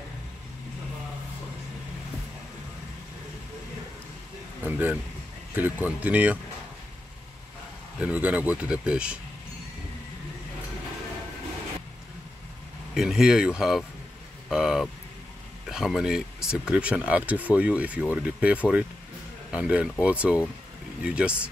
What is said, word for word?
and then click continue. Then we're gonna go to the page. In here you have uh, how many subscription active for you if you already pay for it, and then also you just